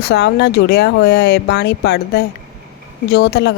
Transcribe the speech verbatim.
ਸਾਹਿਬ ਨਾਲ ਜੁੜਿਆ ਹੋਇਆ ਹੈ, ਬਾਣੀ ਪੜ੍ਹਦਾ ਹੈ, ਜੋਤ ਲਗਾ